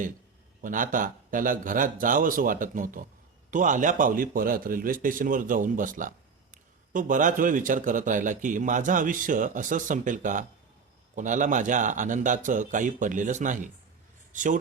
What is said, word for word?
पण आता त्याला घरात जावंसं वाटत नव्हतं. तो आल्या पावली परत रेल्वे स्टेशनवर जाऊन बसला. तो बराच वेळ विचार करत राहिला की माझं आयुष्य असंच संपेल का? कोणाला माझ्या आनंदाचं काही पडलेलंच नाही. शेवटी